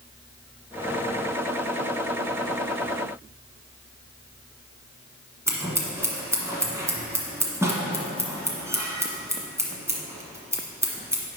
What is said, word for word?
(no speech)